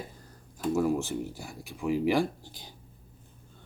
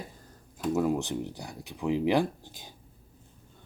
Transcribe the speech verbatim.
담그는 모습입니다. 이렇게 보이면 이렇게